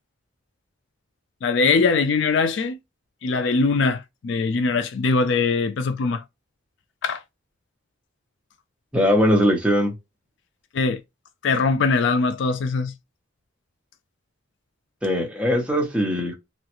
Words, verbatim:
La de ella, de Junior H, y la de Luna, de Junior H, digo, de Peso Pluma. Ah, buena selección. Que te rompen el alma todas esas. Sí, esas y